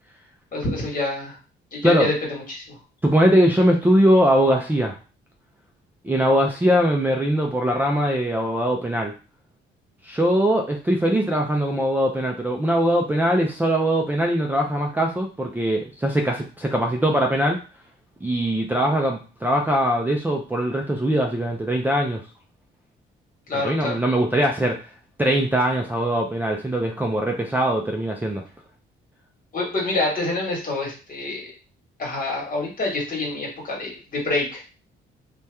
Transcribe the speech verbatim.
Eso, eso ya, ya, ya Claro, depende muchísimo. suponete que yo me estudio abogacía y en abogacía me, me rindo por la rama de abogado penal. Yo estoy feliz trabajando como abogado penal, pero un abogado penal es solo abogado penal y no trabaja más casos porque ya se, casi- se capacitó para penal y trabaja, trabaja de eso por el resto de su vida, básicamente, treinta años. Y a mí Claro, no, claro. no me gustaría hacer treinta años abogado penal, siento que es como re pesado, termina siendo. Pues, pues mira, te seré honesto, este, ajá, ahorita yo estoy en mi época de, de break.